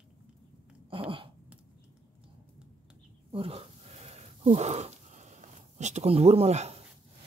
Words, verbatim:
Aduh. Uh. Wis tekan dhuwur malah.